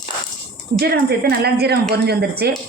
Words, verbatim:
ஜீரகம் சேர்த்து நல்லா ஜீரகம் பொரிஞ்சு வந்துருச்சு.